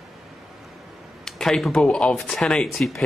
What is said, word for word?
capable of ten eighty p